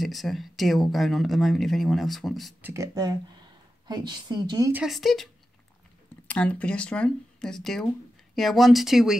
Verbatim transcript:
It's a deal going on at the moment if anyone else wants to get their H C G tested and progesterone. There's a deal. Yeah, one to two weeks.